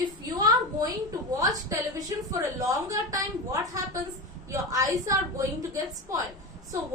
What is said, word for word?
If you are going to watch television for a longer time, what happens? Your eyes are going to get spoiled. So